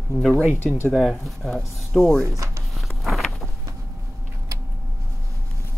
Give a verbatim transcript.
narrate into their uh, stories.